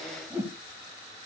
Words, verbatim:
(no speech)